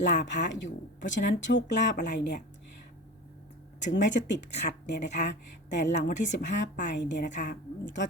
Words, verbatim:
ลาภะอยู่เพราะฉะนั้นโชคลาภอะไรเนี่ยถึงแม้จะติดขัดเนี่ยนะคะแต่หลังวันที่สิบห้าไปเนี่ยนะคะก็